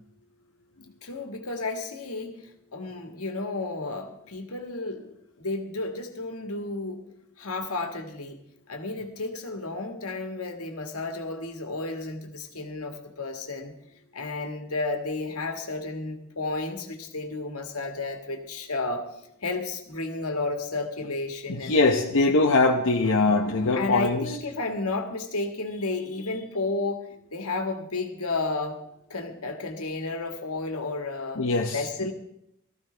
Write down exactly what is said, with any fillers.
True, because I see, um, you know, uh, people they do, just don't do half-heartedly. I mean, it takes a long time where they massage all these oils into the skin of the person, and uh, they have certain points which they do massage at, which uh, helps bring a lot of circulation and Yes, they do have the uh, trigger and I think, points. if I'm not mistaken, they even pour, they have a big uh, con- a container of oil or a Yes, vessel